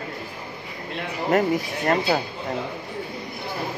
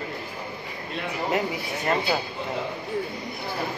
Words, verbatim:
Mesmo, siapa?